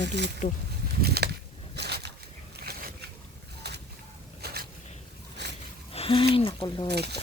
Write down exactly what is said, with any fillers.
dito. Ay, naku Lord.